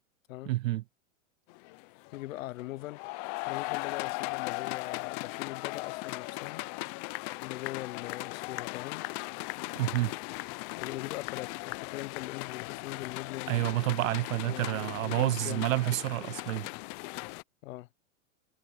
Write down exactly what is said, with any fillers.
تمام. اهم. نيجي بقى على الremoval الremoval ده بقى يا سيدي اللي هو باشيل الdata أصلًا نفسها اللي جوّه ال الصورة فاهم؟ اهم. ودي بقى فلاتر فاكر أنت الimage processing الmodel أيوه باطبّق عليه فلاتر أبوّظ ملامح الصورة الأصلية. آه.